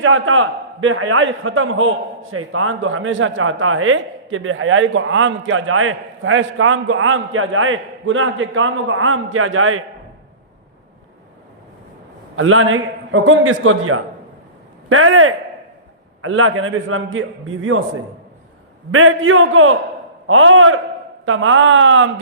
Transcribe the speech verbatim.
चाहता बेहयाई खत्म हो। शैतान तो हमेशा चाहता है कि बेहयाई को आम किया जाए, फहश काम को आम किया जाए, गुनाह के कामों को आम किया जाए। अल्लाह ने हुक्म किसको दिया? पहले अल्लाह के नबी सल्लल्लाहु अलैहि वसल्लम की बीवियों से, बेटियों को और तमाम